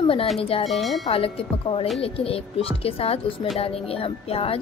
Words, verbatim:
बनाने जा रहे हैं पालक के पकौड़े, लेकिन एक ट्विस्ट के साथ। उसमें डालेंगे हम प्याज,